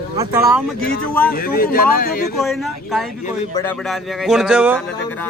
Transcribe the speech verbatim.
तालाब में घीच हुआ तो भी कोई ना, कहीं भी कोई बड़ा बड़ा आदमी कौन से वो